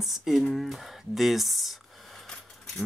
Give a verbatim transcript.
in this